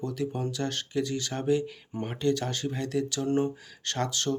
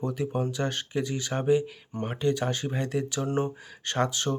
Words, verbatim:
প্রতি পঞ্চাশ কেজি হিসাবে মাঠে চাষি ভাইদের জন্য সাতশো